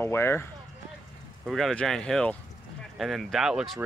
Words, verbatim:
where, but we got a giant hill, and then that looks really